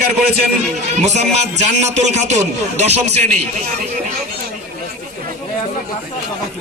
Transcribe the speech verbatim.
করেছেন মোসাম্মদ জান্নাতুল খাতুন দশম শ্রেণী।